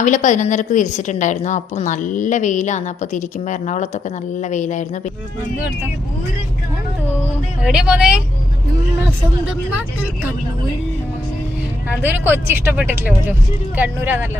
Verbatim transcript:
രാവിലെ പതിനൊന്നരക്ക് തിരിച്ചിട്ടുണ്ടായിരുന്നു. അപ്പോൾ നല്ല വെയിലാണ്. അപ്പോൾ തിരിക്കുമ്പോൾ എറണാകുളത്തൊക്കെ നല്ല വെയിലായിരുന്നു. അതൊരു കൊച്ചി ഇഷ്ടപ്പെട്ടിട്ടില്ല പോലും. കണ്ണൂരാ നല്ല